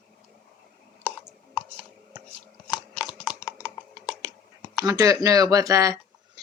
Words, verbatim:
I don't know whether